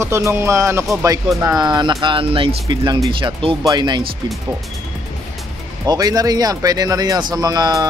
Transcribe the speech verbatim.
Ito nung uh, ano ko, bike ko na naka nine speed lang din siya, two by nine speed po. Okay na rin yan, pwede na rin yan sa mga